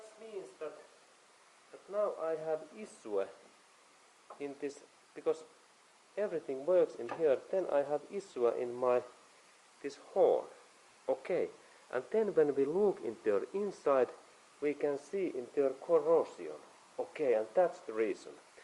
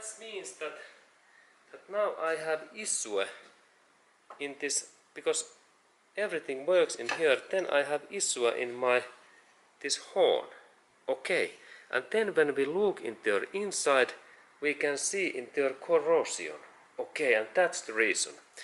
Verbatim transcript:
That means that, that now I have issue in this, because everything works in here, then I have issue in my this horn. Okay, and then when we look into the inside, we can see into the corrosion. Okay, and that's the reason.